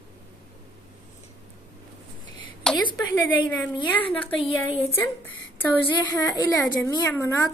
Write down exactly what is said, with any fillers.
ليصبح لدينا مياه نقية يتم توزيعها إلى جميع مناطق